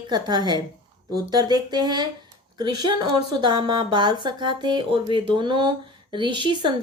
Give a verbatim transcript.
कथा है। तो उत्तर देखते हैं। कृष्ण और सुदामा बाल सखा थे और वे दोनों ऋषि संध्या